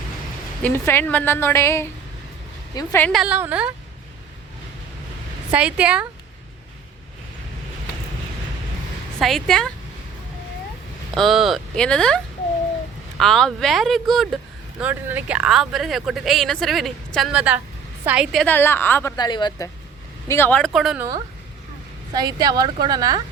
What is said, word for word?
ನಿನ್ನ ಫ್ರೆಂಡ್ ಬಂದ ನೋಡಿ. ನಿಮ್ಮ ಫ್ರೆಂಡ್ ಅಲ್ಲ ಅವನು ಸೈತ್ಯ ಸೈತ್ಯ ಏನದು ಆ ವೆರಿ ಗುಡ್ ನೋಡ್ರಿ. ನನಗೆ ಆ ಬರೀ ಹೇಳ್ಕೊಟ್ಟಿದ್ದೆ. ಏ ಇನ್ನೊಂದು ಸರಿ ಬನ್ನಿ ಚಂದ ಬದ ಸಾಹಿತ್ಯದ ಅಲ್ಲ ಆ ಬರ್ತಾಳೆ ಇವತ್ತು. ನಿಂಗೆ ಅವಾರ್ಡ್ ಕೊಡೋನು ಸಾಹಿತ್ಯ ಅವಾರ್ಡ್ ಕೊಡೋಣ.